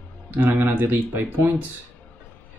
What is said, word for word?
and I'm gonna delete by point.